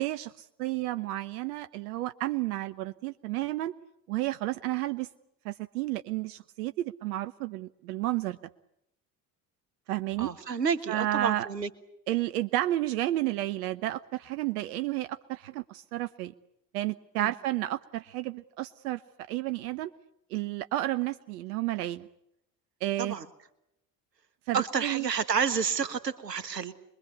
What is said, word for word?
إيه شخصية معيّنة اللي هو أمنع البناطيل تمامًا، وهي خلاص أنا هالبس فساتين لإن شخصيتي تبقى معروفة بال بالمنظر ده. فاهماني؟ آه فاهماكِ، ف آه طبعًا فاهماكِ. ال الدعم مش جاي من العيلة، ده أكتر حاجة مضايقاني وهي أكتر حاجة مأثّرة فيّا، لإن أنتِ إمم. عارفة إن أكتر حاجة بتأثّر في أي بني آدم الأقرب ناس ليه، اللي هم العيلة. آآ طبعًا. أكتر حاجة فبالتالي هتعزّز ثقتِك وهتخلّيكِ